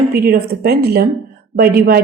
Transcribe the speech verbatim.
period of the pendulum by dividing